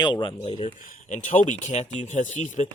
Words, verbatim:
mail run later, and Toby can't do because he's been